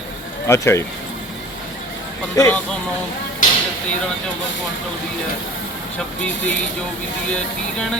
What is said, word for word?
ਅੱਛਾ ਜੀ। ਪੰਦਰਾਂ ਸੌ ਨੌ ਤੇਰਾਂ ਚੌਦਾਂ ਕੁਆਂਟਲ ਦੀ ਹੈ, ਛੱਬੀ ਤੇਈ ਜੋ ਵੀ ਦੀ ਹੈ। ਕੀ ਕਹਿਣਾ